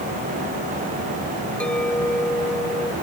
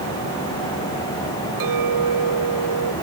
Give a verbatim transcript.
(no speech)